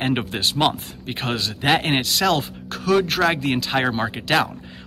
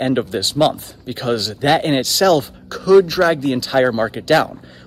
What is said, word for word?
end of this month, because that in itself could drag the entire market down.